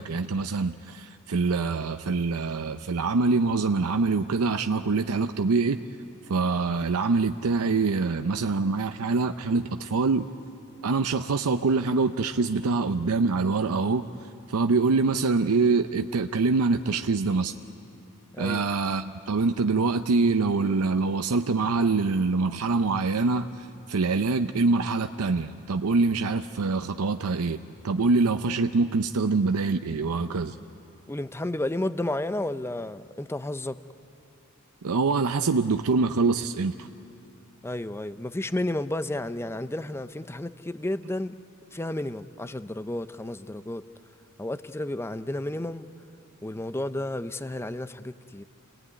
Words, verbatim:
يعني انت مثلا في ال في ال في العملي، معظم العملي وكده عشان انا كليه علاج طبيعي، فالعملي بتاعي مثلا معايا حاله حاله اطفال، انا مشخصها وكل حاجه والتشخيص بتاعها قدامي على الورقه اهو. فبيقول لي مثلا ايه، اتك- كلمنا عن التشخيص ده مثلا. ايوه. آه طب انت دلوقتي لو لو وصلت معاها ل- لمرحله معينه في العلاج، ايه المرحله التانيه؟ طب قول لي مش عارف آه، خطواتها ايه، طب قول لي لو فشلت ممكن تستخدم بدائل ايه، وهكذا. والامتحان بيبقى ليه مدة معينة ولا انت وحظك؟ هو على حسب الدكتور ما يخلص اسئلته. ايوه ايوه، مفيش مينيمم بقى زي عند يعني عندنا احنا في امتحانات كتير جدا فيها مينيمم عشر درجات خمس درجات. اوقات كتيرة بيبقى عندنا مينيمم، والموضوع ده بيسهل علينا في حاجات كتير.